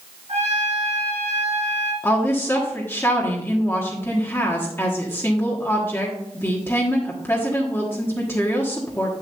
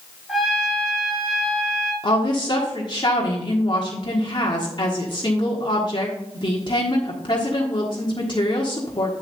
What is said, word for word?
August suffrage shouting in Washington has as its single object the attainment of President Wilson's material support